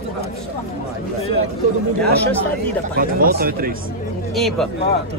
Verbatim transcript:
Todo mundo acha essa vida, pai. Quatro volta ou é três? Ímpar.